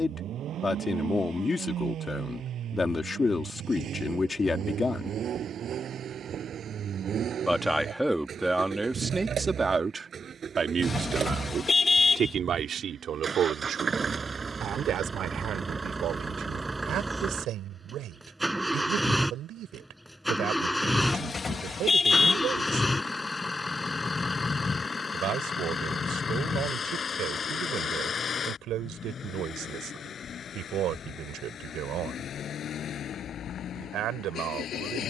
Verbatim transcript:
but in a more musical tone than the shrill screech in which he had begun. "But I hope there are no snakes about," I mused aloud, taking my seat on a fallen tree. And as my hand revolved at the same rate, it wouldn't believe it without motivating race. The vice warden stole on tiptoe to the window and closed it noiselessly before he ventured to go on. Pandamal